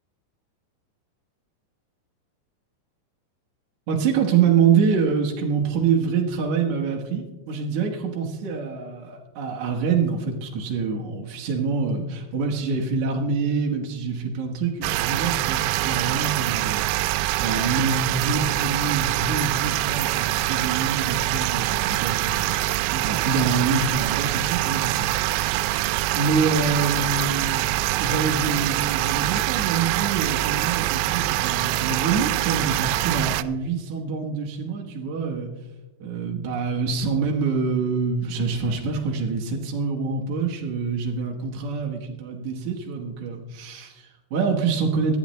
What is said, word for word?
Enfin, tu sais, quand on m'a demandé euh, ce que mon premier vrai travail m'avait appris, moi j'ai direct repensé à, à, à Rennes, en fait, parce que c'est euh, officiellement, euh, bon, même si j'avais fait l'armée, même si j'ai fait plein de trucs, pour moi c'était c'était vraiment comme euh, euh, mon vrai premier, vrai, vrai travail, quoi. C'était de l'éducation euh, dans, dans un lycée français, comme ça, tu vois. Mais euh, j'avais des- j'avais longtemps imaginé, euh, pour moi, effectivement, c'était un, un bonheur, tu vois, de partir à, à huit cents bornes de chez moi, tu vois, euh, euh, bah, euh, sans même, euh, je, je- enfin, je sais pas, je crois que j'avais sept cents euros en poche, euh, j'avais un contrat avec une période d'essai, tu vois, donc, euh, ouais, en plus, sans connaître